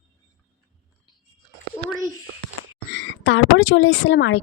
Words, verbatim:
তারপরে চলে এসেছিলাম আরেক